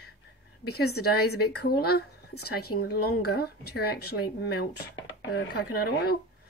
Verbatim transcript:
Because the day is a bit cooler, it's taking longer to actually melt the coconut oil.